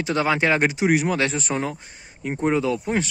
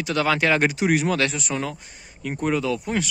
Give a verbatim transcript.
davanti all'agriturismo, adesso sono in quello dopo.